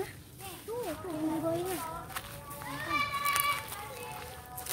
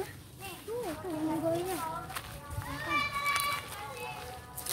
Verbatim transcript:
Tuh, tuh manggoinya.